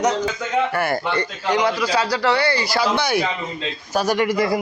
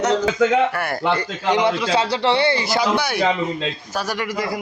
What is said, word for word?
এই মাত্র চার্জারটা এই সাত ভাই চার্জারটা একটু দেখেন।